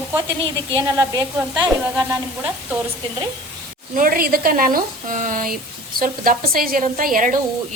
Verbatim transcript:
ರುಬ್ಕೋತೀನಿ. ಇದಕ್ಕೆ ಏನೆಲ್ಲ ಬೇಕು ಅಂತ ಇವಾಗ ನಾನು ನಿಮ್ಗೆ ಕೂಡ ತೋರಿಸ್ತೀನಿ ರೀ. ನೋಡ್ರಿ, ಇದಕ್ಕೆ ನಾನು ಸ್ವಲ್ಪ ದಪ್ಪ ಸೈಜ್ ಇರೋಂಥ ಎರಡು